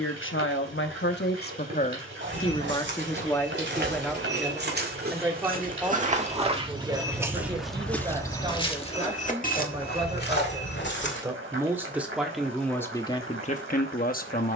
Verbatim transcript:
Dear child, my heart aches for her, he remarked to his wife as he went out to dinner, and I find it almost impossible yet to forget either that scoundrel Jackson or my brother Arthur. The most disquieting rumors began to drift in to us from